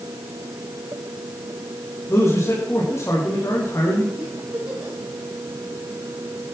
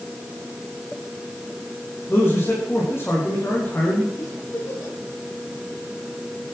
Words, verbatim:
Those who set forth this argument are entirely